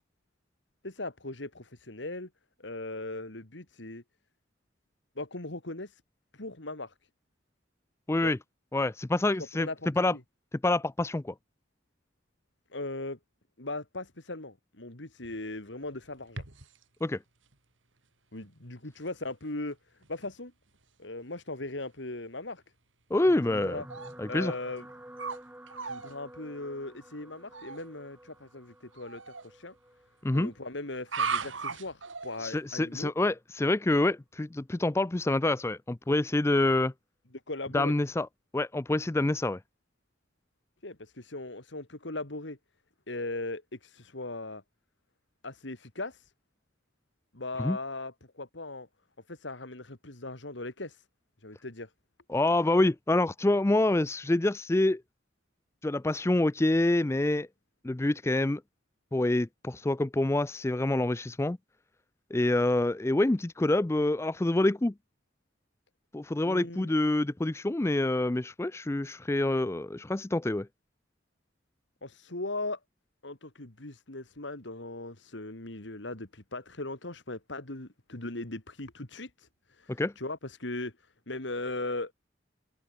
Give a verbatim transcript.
C'est ça, projet professionnel. Euh, le but, c'est bah, qu'on me reconnaisse pour ma marque. Oui, Tu vois, oui. Ouais, c'est pas que ça, ce soit pas c'est, t'es pas n'importe là, qui. t'es pas là par passion, quoi. Euh, Bah, pas spécialement. Mon but, c'est vraiment de faire de l'argent. Ok. Oui, du coup, tu vois, c'est un peu ma façon. Euh, moi, je t'enverrai un peu ma marque. Oui, oui, Tu mais voudras, avec plaisir. euh, tu voudras un peu euh, essayer ma marque. Et même, euh, tu vois, par exemple, vu que t'es toi l'auteur pour chien, on Mhm. pourra même euh, faire des accessoires pour a- C'est, c'est, c'est- animaux, ouais, c'est vrai que ouais, plus, plus t'en parles, plus ça m'intéresse, ouais. On pourrait essayer de de collaborer. d'amener ça. Ouais, on pourrait essayer d'amener ça, ouais. Ok, parce que si on, si on peut collaborer euh, et que ce soit assez efficace, Mhm. bah pourquoi pas en, en fait ça ramènerait plus d'argent dans les caisses, j'ai envie de te dire. Oh bah oui. Alors, tu vois, moi, euh, ce que je vais dire, c'est, tu as la passion, ok, mais le but, quand même, pour, et pour toi comme pour moi, c'est vraiment l'enrichissement. Et, euh, et ouais, une petite collab. Euh, alors, faudrait voir les coûts. Faut- Faudrait voir les coûts Hmm, de, des productions, mais, euh, mais je, ouais, je, je serais, euh, je serais assez tenté, ouais. En soi, en tant que businessman dans ce milieu-là depuis pas très longtemps, je pourrais pas de- te donner des prix tout de suite, Ok? tu vois, parce que même euh,